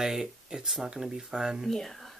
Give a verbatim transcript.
It's not gonna be fun. Yeah.